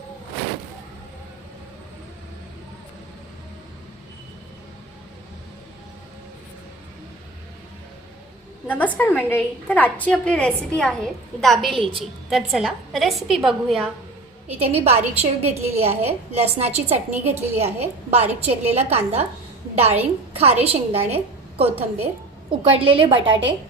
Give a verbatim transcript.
नमस्कार मंडळी, तर आजची आपली रेसिपी आहे दाबेलीची। तर चला रेसिपी बघूया। इथे मी बारीक शेव घेतलेली आहे, लसणाची चटणी घेतलेली आहे, बारीक चिरलेला कांदा, डाळिंब, खारे शेंगदाणे, कोथिंबीर, उकडलेले बटाटे,